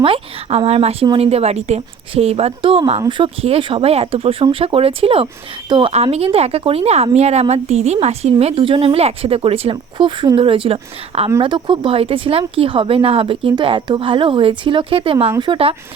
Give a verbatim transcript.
সময় আমার মাসিমণিদের বাড়িতে, সেইবার তো মাংস খেয়ে সবাই এত প্রশংসা করেছিল। তো আমি কিন্তু একা করি না, আমি আর আমার দিদি মাসির মেয়ে দুজনে মিলে একসাথে করেছিলাম, খুব সুন্দর হয়েছিল। আমরা তো খুব ভয়তে ছিলাম কি হবে না হবে, কিন্তু এত ভালো হয়েছিল খেতে মাংসটা,